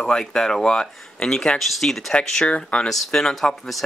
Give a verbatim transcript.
like that a lot. And you can actually see the texture on his fin on top of his head.